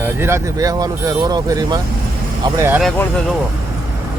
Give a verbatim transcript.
હજીરાથી બેસવાનું છે રોરો ફેરીમાં. આપણે હારે કોણ છે જુઓ,